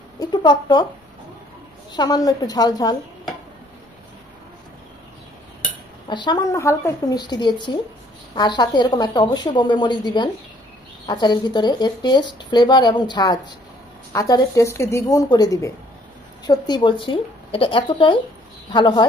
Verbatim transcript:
একটু টক টক, সামান্য একটু ঝাল ঝাল, আর সামান্য হালকা একটু মিষ্টি দিয়েছি। আর সাথে এরকম একটা অবশ্যই বোম্বে মরিচ দিবেন আচারের ভিতরে। এর টেস্ট, ফ্লেভার এবং ঝাঁজ আচারের টেস্টকে দ্বিগুণ করে দিবে। সত্যি বলছি, এটা এতটাই ভালো হয়।